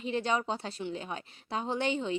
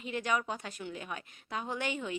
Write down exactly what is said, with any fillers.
বাহিরে যাওয়ার কথা শুনলে হয়, তাহলেই হই